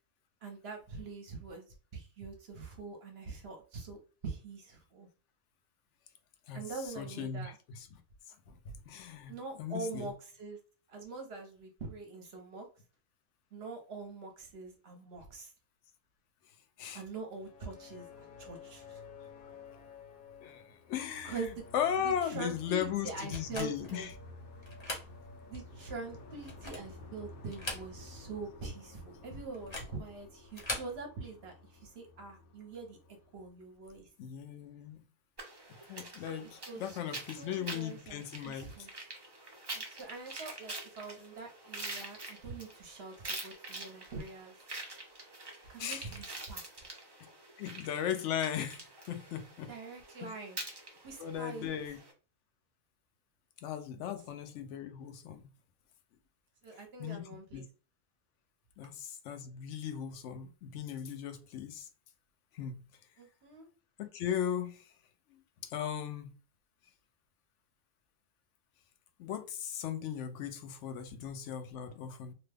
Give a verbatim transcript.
And that place was beautiful and I felt so peaceful. And That's that's when I such knew a that nice response. not I'm all listening. mosques, as much as we pray in some mosques, not all mosques are mosques, and not all churches are churches. Because the, the Oh, there's tranquility levels to I this felt game. there, the tranquility I felt there was so peaceful. Everywhere was quiet. You, it was that place that if you say ah, you hear the echo of your voice. Yeah. Like It that kind was of place, you don't even need silent and plenty mic. peaceful. So and I felt like if I was in that area, I don't need to shout for God to hear my prayers. I can just whisper. Direct line. Direct line. On Whisper that it. day. That's that's honestly very wholesome. So I think Being that's one place. that's that's really wholesome. Being a religious place. Hmm. Mm-hmm. Okay. oh. Um, what's something you're grateful for that you don't say out loud often?